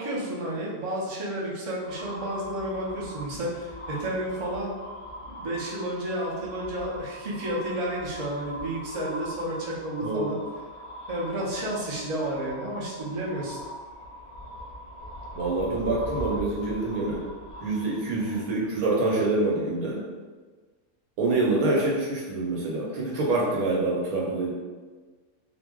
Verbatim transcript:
bakıyorsun hani bazı şeyler yükselmişler, bazılara bakıyorsun. Mesela Ethereum falan beş yıl önce, altı yıl önceki fiyatıyla aynı şu an. Yani bir yükseldi sonra çakıldı falan. Yani biraz şans işi de var yani ama işte bilemiyorsun. Vallahi dün baktım ama biraz inceledim gene. yüzde iki yüz, yüzde üç yüz artan şeyler var günde. Onun yanında da her şey düşmüştür mesela. Çünkü çok arttı galiba bu Trump'ın